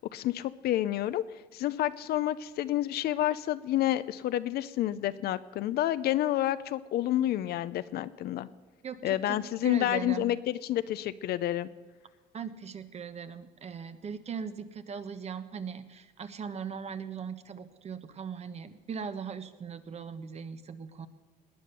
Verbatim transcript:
O kısmı çok beğeniyorum. Sizin farklı sormak istediğiniz bir şey varsa yine sorabilirsiniz Defne hakkında. Genel olarak çok olumluyum yani Defne hakkında. Yok, Ee, Ben sizin verdiğiniz emekler için de teşekkür ederim. Ben teşekkür ederim. Ee, dediklerinizi dikkate alacağım. Hani akşamları normalde biz onu kitap okutuyorduk ama hani biraz daha üstünde duralım biz en iyisi bu konu.